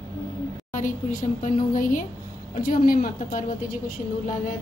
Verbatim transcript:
तैयारी पूरी संपन्न हो गई है। और जो हमने माता पार्वती जी को सिंदूर लगाया